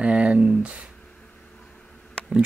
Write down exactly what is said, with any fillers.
and